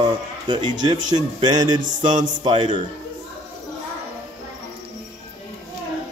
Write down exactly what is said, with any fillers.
Uh, the Egyptian banded sun spider.